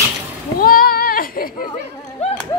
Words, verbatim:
What?